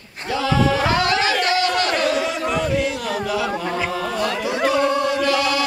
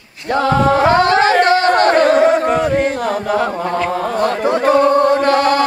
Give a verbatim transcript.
Yeah.